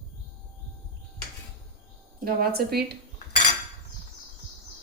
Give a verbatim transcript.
गव्हाचं पीठ,